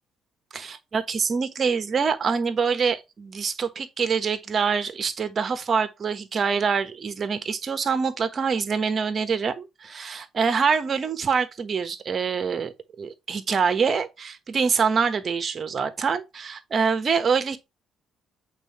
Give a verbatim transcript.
Ya, kesinlikle izle. Hani, böyle, distopik gelecekler, işte, daha farklı hikâyeler izlemek istiyorsan mutlaka izlemeni öneririm. Eee, her bölüm farklı bir, eee, hikâye. Bir de insanlar da değişiyor zaten, eee, ve öyle